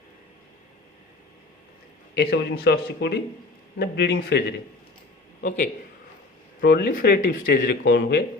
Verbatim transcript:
ये सब जिन आसोटी ना ब्रीडिंग फेज रे ओके प्रोलिफरेटिव स्टेज रे कौन हुए